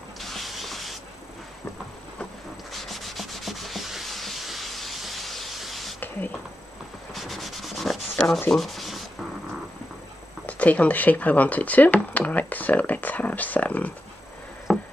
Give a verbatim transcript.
Okay, that's starting to take on the shape I want it to. Alright, so let's have some